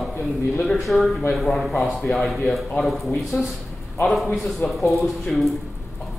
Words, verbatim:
In the literature, you might have run across the idea of autopoiesis. Autopoiesis is opposed to